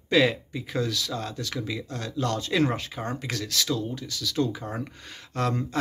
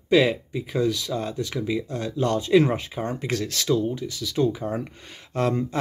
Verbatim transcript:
bit because uh, there's going to be a large inrush current because it's stalled, it's the stall current. Um,